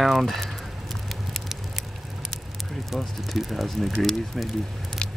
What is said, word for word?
around pretty close to two thousand degrees, maybe